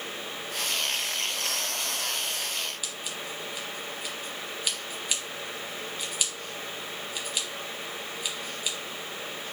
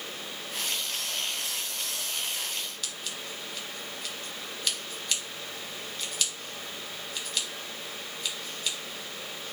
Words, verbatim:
(no speech)